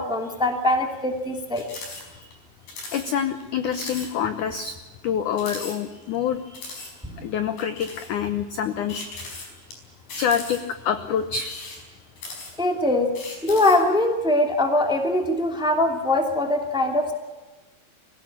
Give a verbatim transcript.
outcomes that benefit the state. It's an interesting contrast to our own more democratic and sometimes chaotic approach. It is, though I wouldn't trade our ability to have a voice for that kind of